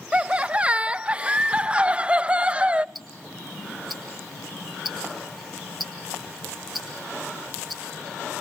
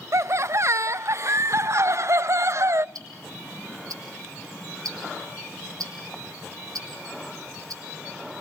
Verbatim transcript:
(no speech)